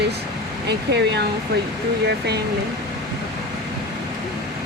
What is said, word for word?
and carry on for through your family.